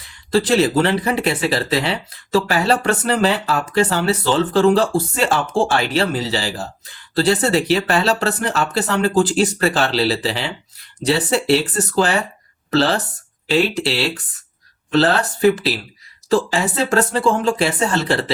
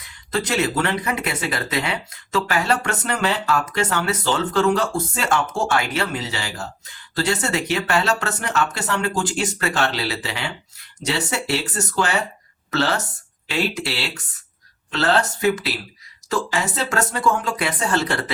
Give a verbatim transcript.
तो चलिए गुणनखंड कैसे करते हैं, तो पहला प्रश्न मैं आपके सामने सॉल्व करूंगा, उससे आपको आइडिया मिल जाएगा। तो जैसे देखिए पहला प्रश्न आपके सामने कुछ इस प्रकार ले लेते हैं, जैसे x square plus eight x plus fifteen. तो ऐसे प्रश्न को हम लोग कैसे हल करते हैं